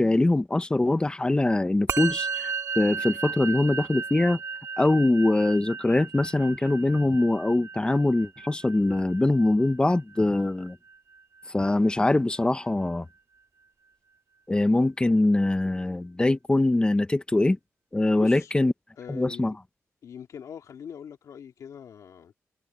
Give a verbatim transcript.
ليهم أثر واضح على النفوس في في الفترة اللي هم دخلوا فيها، أو ذكريات مثلًا كانوا بينهم و أو تعامل حصل بينهم وبين بعض. فمش عارف بصراحة آآ ممكن آه، ده يكون نتيجته إيه. آآ بُص، ولكن حابب آمم أسمع. يمكن آه، خلّيني أقول لك رأيي كده